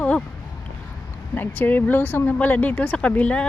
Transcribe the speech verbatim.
Oh, nag-cherry blossom na pala dito sa kabila.